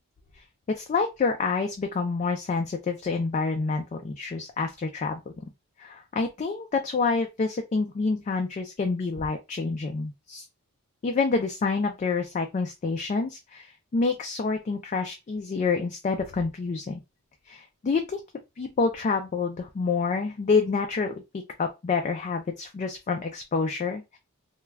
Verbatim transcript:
It's like your eyes become more sensitive to environmental issues after traveling. I think that's why visiting clean countries can be life changing. Even the design of their recycling stations makes sorting trash easier instead of confusing. Do you think if people traveled more, they'd naturally pick up better habits just from exposure?